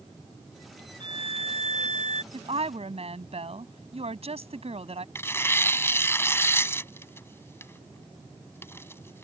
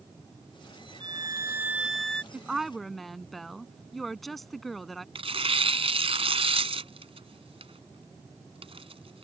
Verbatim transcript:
If I were a man, Belle, you are just the girl that I...